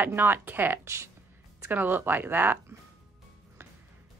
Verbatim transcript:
not catch. It's gonna look like that.